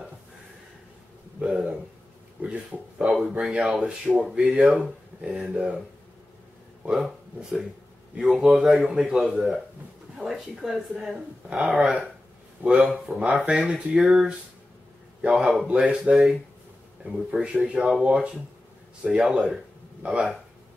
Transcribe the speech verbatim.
But uh, we just thought we'd bring y'all this short video. And, uh, well, let's see. You want to close it out? You want me to close it out? I'll let you close it out. All right. Well, from our family to yours, y'all have a blessed day. And we appreciate y'all watching. See y'all later. Bye-bye.